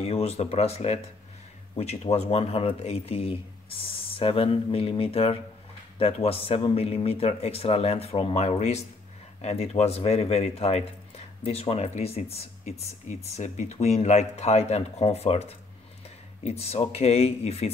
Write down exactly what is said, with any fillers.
Use the bracelet, which it was one hundred eighty-seven millimeter. That was seven millimeter extra length from my wrist, and it was very very tight. This one at least it's it's it's between like tight and comfort. It's okay if it's